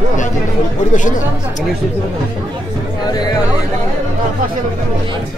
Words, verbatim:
পরিবেশনে